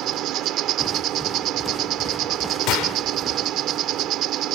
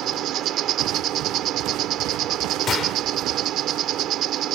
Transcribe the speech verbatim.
(no speech)